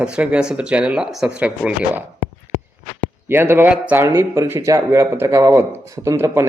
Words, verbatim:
Subscribe केलं नसेल तर चॅनलला सबस्क्राईब करून ठेवा. यानंतर बघा, चाळणी परीक्षेच्या वेळापत्रकाबाबत स्वतंत्रपणे